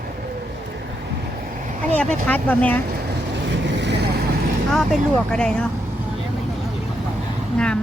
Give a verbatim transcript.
อันนี้เอาไปพัดบ่แม่เอาไปลวกก็ได้เนาะงาม